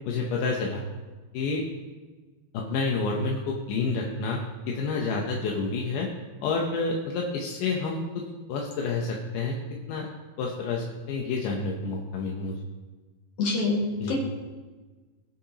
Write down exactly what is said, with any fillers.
मुझे पता चला कि अपना एनवायरनमेंट को क्लीन रखना कितना ज़्यादा ज़रूरी है और मतलब इससे हम खुद स्वस्थ रह सकते हैं, कितना स्वस्थ रह सकते हैं, ये जानने को मौका मिला मुझे। जी। जी।